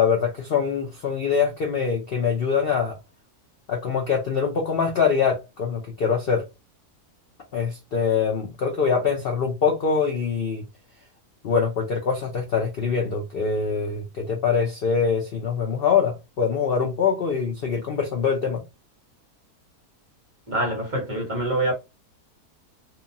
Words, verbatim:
La verdad que son, son ideas que me, que me ayudan a, a como que a tener un poco más claridad con lo que quiero hacer. Este, creo que voy a pensarlo un poco y bueno, cualquier cosa te estaré escribiendo. ¿Qué, qué te parece si nos vemos ahora? Podemos jugar un poco y seguir conversando del tema. Dale, perfecto. Yo también lo voy a